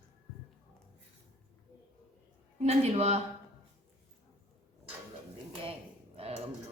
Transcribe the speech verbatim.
ಇನ್ನೊಂದಿಲ್ವಾ